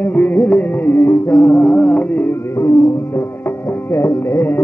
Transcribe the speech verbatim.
Vire